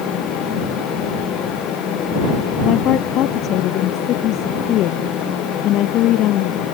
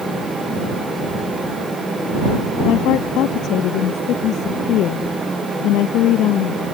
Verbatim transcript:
My heart palpitated and sickness of fear, and I hurried on.